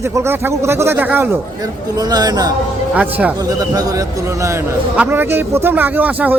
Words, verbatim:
কলকাতা ঠাকুর কোথায় কোথায় দেখা হলো? এর তুলনা হয় না। আচ্ছা, কলকাতা ঠাকুরের তুলনা হয় না। আপনারা কি প্রথম না আগেও আসা হয়েছে?